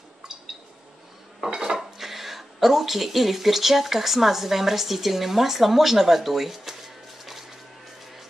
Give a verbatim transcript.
Руки или в перчатках смазываем растительным маслом, можно водой.